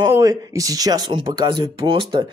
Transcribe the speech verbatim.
И сейчас он показывает просто